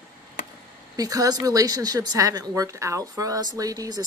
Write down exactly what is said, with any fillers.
Because relationships haven't worked out for us, ladies,